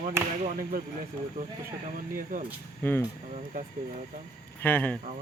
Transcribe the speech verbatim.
আমাদের আগে অনেকবার বলেছে যে তোর সাথে আমার নিয়ে চল, হুম আমি কাজ করে বেড়াতাম। হ্যাঁ হ্যাঁ